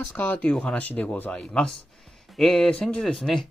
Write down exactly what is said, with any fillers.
ますかというお話でございます。えー、先日ですね、